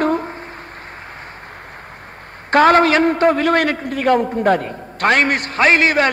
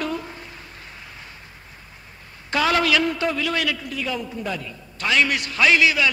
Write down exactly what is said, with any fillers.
కాలం ఎంతో విలువైనటువంటిదిగా ఉంటుండాలి. Time is highly